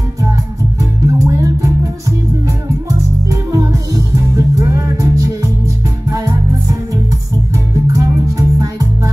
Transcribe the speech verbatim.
(no speech)